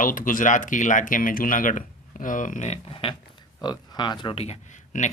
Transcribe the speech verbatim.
South Gujarat के इलाके में जूनागढ़ में है। हाँ चलो ठीक है। नेक्स्ट